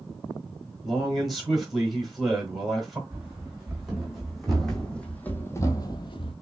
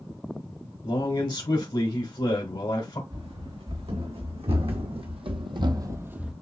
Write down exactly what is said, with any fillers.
Long and swiftly he fled, while I fo-